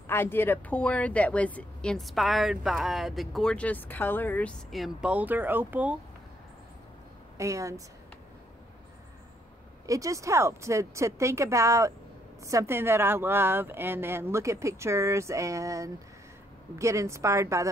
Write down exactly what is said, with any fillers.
I did a pour that was inspired by the gorgeous colors in Boulder Opal, and it just helped to, to think about something that I love and then look at pictures and get inspired by those.